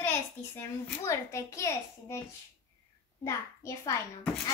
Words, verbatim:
Resti se învârte chestii, deci da, e faină.